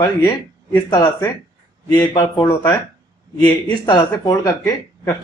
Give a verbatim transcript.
पर ये इस तरह से ये एक बार फोल्ड होता है, ये इस तरह से फोल्ड करके